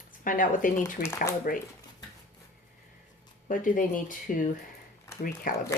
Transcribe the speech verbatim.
Let's find out what they need to recalibrate. What do they need to recalibrate?